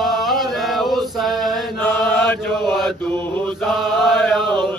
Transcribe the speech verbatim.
हुसैन जो अदू ज़ाया